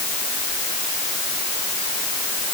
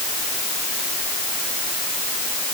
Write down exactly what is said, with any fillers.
(no speech)